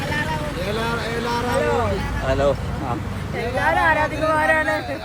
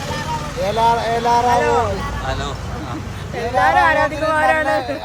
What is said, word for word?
എല്ലാവരും ആരാധിക്കുന്നവരാണ്.